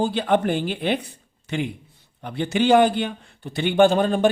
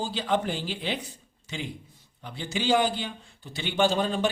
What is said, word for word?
हो गया। अब लेंगे एक्स थ्री, अब ये थ्री आ गया तो थ्री के बाद हमारा नंबर